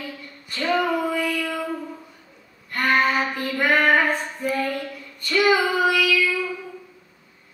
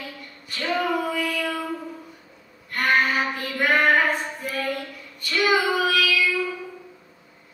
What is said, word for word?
to you. Happy birthday to you.